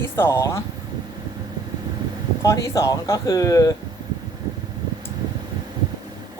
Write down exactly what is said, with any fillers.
ที่สองข้อที่สองก็คือ